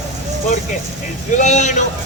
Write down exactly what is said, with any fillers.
porque el ciudadano